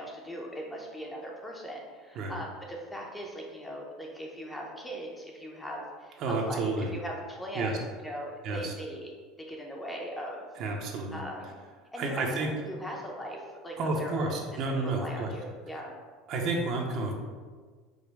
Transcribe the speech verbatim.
to do, it must be another person. Right. Um, but the fact is, like, you know, like if you have kids, if you have a Oh, life, if absolutely. you have Yes. plans, you know, they Yes. they they get in the way of Absolutely. um I I anyone think who has a life like Oh, of of their course. own and No, no, no, of rely on course. you. Yeah. I think where I'm coming